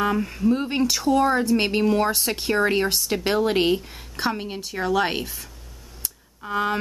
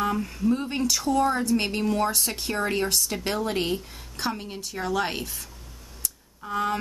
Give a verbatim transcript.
um, moving towards maybe more security or stability coming into your life. Um,